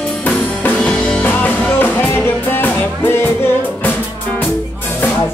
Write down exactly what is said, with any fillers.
I'm so handy man, baby.